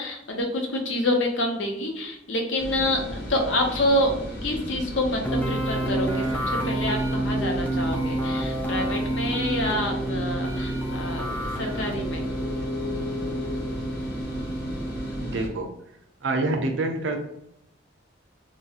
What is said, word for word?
मतलब कुछ कुछ चीज़ों में कम देगी। लेकिन तो आप किस चीज़ को मतलब प्रेफ़र करोगे? सबसे पहले आप कहाँ जाना चाहोगे? प्राइवेट में या अ अ, सरकारी में? देखो, अ, यह डिपेंड कर